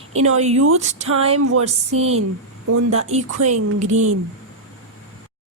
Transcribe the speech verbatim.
in our youth time were seen on the echoing green.